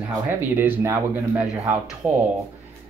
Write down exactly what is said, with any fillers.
how heavy it is. Now we're going to measure how tall